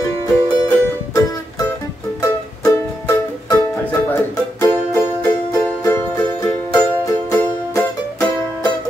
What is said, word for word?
Aí você vai.